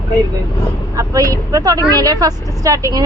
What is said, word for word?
അപ്പൊ ഇപ്പൊ തുടങ്ങിയാലേ first starting